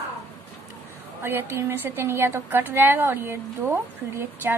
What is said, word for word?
और ये तीन में से तीन या तो कट जाएगा और ये दो, फिर ये चार